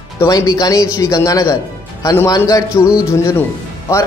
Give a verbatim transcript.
तो वहीं बीकानेर, श्रीगंगानगर, हनुमानगढ़, चूरू, झुंझुनू और